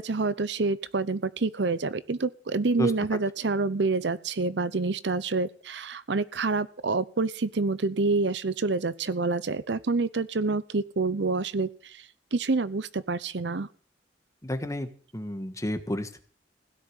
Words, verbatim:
যাচ্ছে হয়তো সে কয়দিন পর ঠিক হয়ে যাবে। কিন্তু দিন, দিন বুঝতে দেখা পারছি। যাচ্ছে আরো বেড়ে যাচ্ছে বা জিনিসটা আসলে অনেক খারাপ অ পরিস্থিতির মধ্যে দিয়েই আসলে চলে যাচ্ছে বলা যায়। তো এখন এটার জন্য কি করব আসলে কিছুই না বুঝতে পারছি না। দেখেন এই উম যে পরিস্থিতি